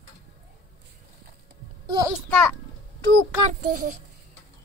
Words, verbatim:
ये इसका टू करते हैं।